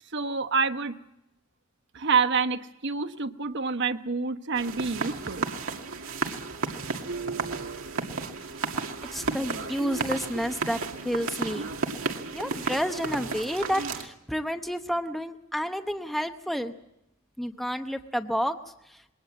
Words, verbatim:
So I would have an excuse to put on my boots and be useful. It's the uselessness that kills me. You're dressed in a way that prevents you from doing anything helpful. You can't lift a box,